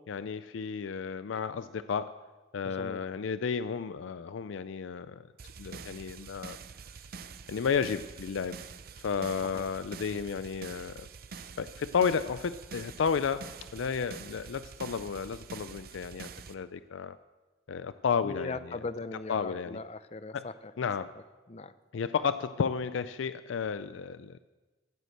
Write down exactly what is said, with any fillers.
يعني في آه، مع أصدقاء صحيح. آآ، يعني لديهم هم آآ، هم يعني آه، ل يعني ما يعني ما يجب للعب، صحيح. فلديهم يعني آه، في الطاولة en fait الطاولة لا ي لا لا تتطلب لا تتطلب منك يعني أن تكون لديك آآ، الطاولة لياقة يعني تلك بدنية الطاولة يعني إلى آخره. أ صحيح، نعم. صحيح. نعم. هي فقط تتطلب منك الشيء آآ ال ال